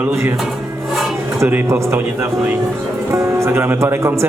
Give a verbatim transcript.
Luzie, który powstał niedawno i zagramy parę koncertów.